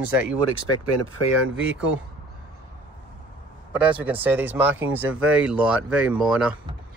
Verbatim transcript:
that you would expect being a pre-owned vehicle. But as we can see, these markings are very light, very minor.